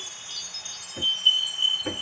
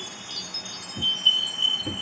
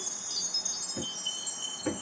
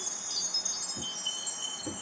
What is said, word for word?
(no speech)